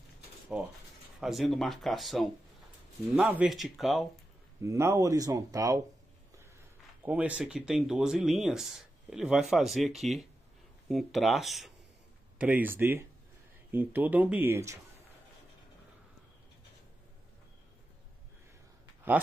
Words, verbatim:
Ó, fazendo marcação na vertical, na horizontal. Como esse aqui tem doze linhas, ele vai fazer aqui um traço três D em todo o ambiente.